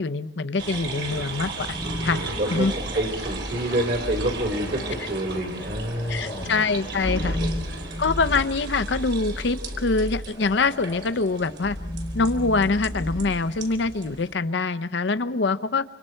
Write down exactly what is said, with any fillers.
อยู่ใน เหมือนก็จะอยู่ในเมืองมากกว่าค่ะ แล้วอือฮึ ก็ต้องไปถึงที่ด้วยนะ ไปลพบุรีก็จะเจอลิง อา ใช่ ใช่ค่ะ ก็ประมาณนี้ค่ะ ก็ดูคลิป คือ ย อย่างล่าสุดเนี่ยก็ดูแบบว่าน้องวัวนะคะกับน้องแมว ซึ่งไม่น่าจะอยู่ด้วยกันได้นะคะ แล้วน้องวัวเขาก็